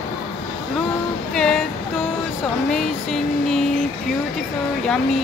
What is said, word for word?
Look at those amazingly beautiful, yummy